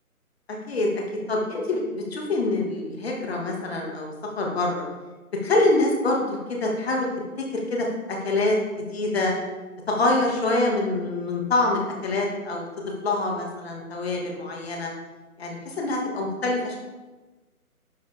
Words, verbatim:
أكيد، أكيد. طَب أنتِ بت بتشوفي إن الهجرة مثلًا أو السفر برّه، بتخلّي الناس برضه كده تحاول تبتكر كده في أكلات جديدة، تغيّر شوية من من طعم الأكلات أو تضيف لها مثلًا توابل معيّنة، يعني بحيث إنها تبقى مختلفة شوية؟